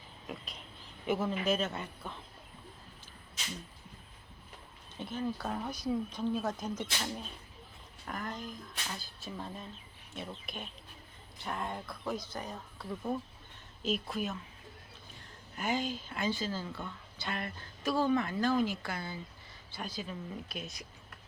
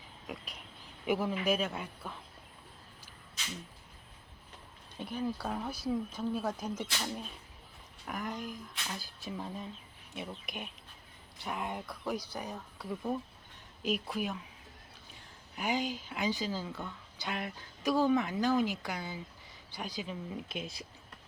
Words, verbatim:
이렇게. 요거는 내려갈 거. 음. 이렇게 하니까 훨씬 정리가 된 듯하네. 아이, 아쉽지만은 이렇게 잘 크고 있어요. 그리고 이 구형, 아이, 안 쓰는 거 잘 뜨거우면 안 나오니까 사실은 이렇게